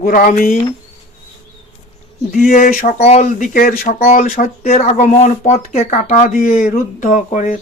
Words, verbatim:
gourami দিয়ে সকল দিকের সকল সত্যের আগমন পথকে কাটা দিয়ে রুদ্ধ করে